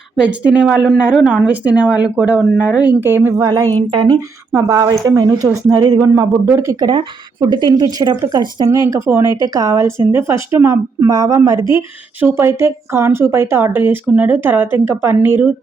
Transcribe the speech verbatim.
Veg తినే వాళ్ళు ఉన్నారు, నాన్ వెజ్ తినే వాళ్ళు కూడా ఉన్నారు. ఇంకేమి ఇవ్వాలా ఏంటని మా బావ అయితే మెనూ చూస్తున్నారు. ఇదిగోండి మా బుడ్డోడికి ఇక్కడ ఫుడ్ తినిపించేటప్పుడు ఖచ్చితంగా ఇంకా ఫోన్ అయితే కావాల్సిందే. ఫస్ట్ మా బావ మరిది సూప్ అయితే కార్న్ సూప్ అయితే ఆర్డర్ చేసుకున్నాడు. తర్వాత ఇంకా పన్నీరు